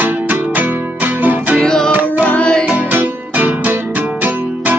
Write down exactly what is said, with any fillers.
feel alright.